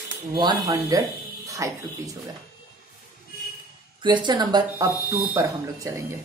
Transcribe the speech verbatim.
One hundred five rupees होगा। Question number अब to पर हम लोग चलेंगे।